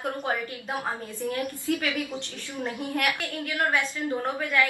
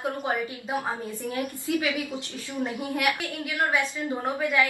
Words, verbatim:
Quality एकदम amazing है, किसी पे भी कुछ इशू नहीं है। इंडियन और वेस्टर्न दोनों पे जाएगा।